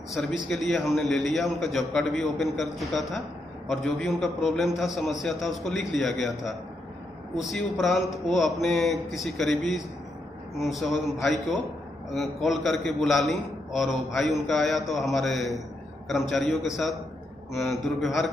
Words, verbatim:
Service के लिए हमने ले लिया, उनका जॉब कार्ड भी ओपन कर चुका था और जो भी उनका प्रॉब्लम था, समस्या था, उसको लिख लिया गया था। उसी उपरांत वो अपने किसी करीबी भाई को कॉल करके बुला ली और भाई उनका आया तो हमारे कर्मचारियों के साथ दुर्व्यवहार